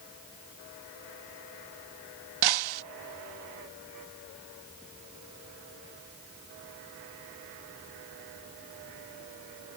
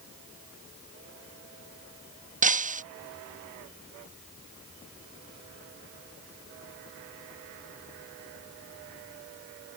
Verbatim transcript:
(no speech)